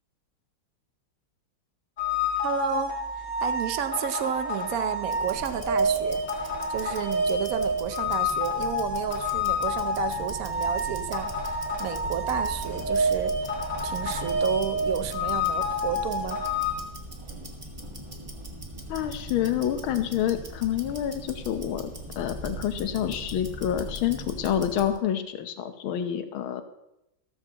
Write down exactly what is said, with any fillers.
Hello，哎，你上次说你在美国上的大学，就是你觉得在美国上大学，因为我没有去美国上过大学，我想了解一下美国大学，就是平时都有什么样的活动吗？大学，我感觉可能因为就是我呃本科学校是一个天主教的教会学校，所以呃